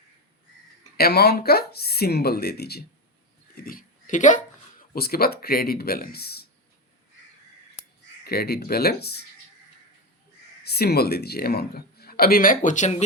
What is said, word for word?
Amount का symbol दे दीजिए, ठीक है। उसके बाद credit balance, credit balance symbol दे दीजिए अमाउंट का। अभी मैं क्वेश्चन